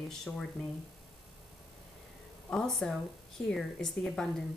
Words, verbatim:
assured me. Also, here is the abundant